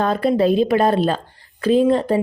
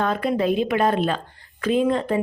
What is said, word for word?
ആർക്കും ധൈര്യപ്പെടാറില്ല. ക്രീങ് തൻ്റെ